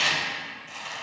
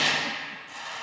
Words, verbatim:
(no speech)